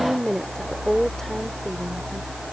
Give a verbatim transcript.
fifteen minutes of old-time feeling with her.